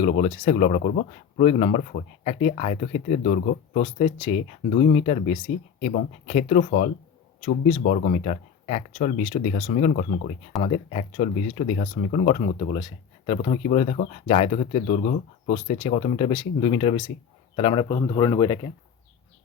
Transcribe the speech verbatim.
যেগুলো বলেছে সেগুলো আমরা করব। প্রয়োগ নম্বর ফোর, একটি আয়তক্ষেত্রের দৈর্ঘ্য প্রস্থের চেয়ে দুই মিটার বেশি এবং ক্ষেত্রফল চব্বিশ বর্গমিটার একচল বিশিষ্ট দ্বিঘাত সমীকরণ গঠন করি। আমাদের একচল বিশিষ্ট দ্বিঘাত সমীকরণ গঠন করতে বলেছে। তাহলে প্রথমে কী বলেছে দেখো, যে আয়তক্ষেত্রের দৈর্ঘ্য প্রস্থের চেয়ে কত মিটার বেশি, দুই মিটার বেশি। তাহলে আমরা প্রথম ধরে নেব এটাকে,